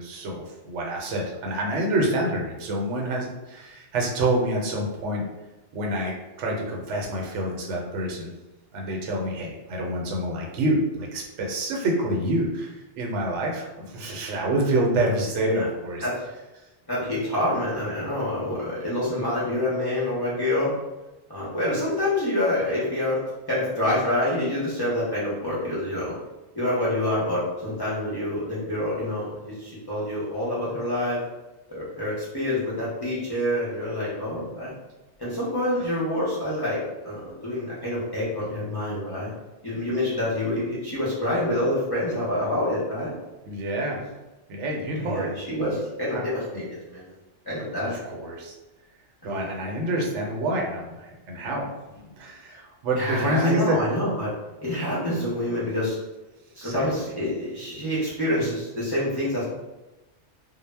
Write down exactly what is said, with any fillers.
sort of what I said, and, and I understand her. If someone has has told me at some point when I try to confess my feelings to that person, and they tell me, "Hey, I don't want someone like you, like specifically you, in my life," I would feel devastated, of course. Ja, okay, talman, you know, it doesn't matter if you're a man or a girl. Uh, well, sometimes you are, if you're kind of dry, dry, you you deserve that kind of work because you know you are what you are. But sometimes when you, the girl, you know, she, she told you all about her life, her, her experience with that teacher, and you're like, oh, right. And sometimes your words are like uh, doing a kind of echo in her mind, right? You, you mentioned that you, she was crying with all the friends about, about it, right? Yeah, yeah, it hit Yeah, hard. she was kind of devastated, man. Kind of Of that. course. Go on, and I understand why and and how. But the funny I thing is know, I that know, but it happens to women because sometimes some, eh, she experiences the same things as